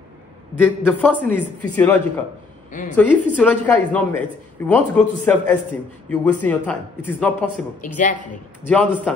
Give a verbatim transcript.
The, the first thing is physiological. Mm. So if physiological is not met, you want to go to self-esteem, you're wasting your time. It is not possible. Exactly. Do you understand?